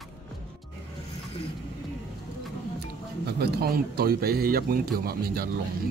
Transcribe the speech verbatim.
佢湯對比起一般蕎麥麵就濃。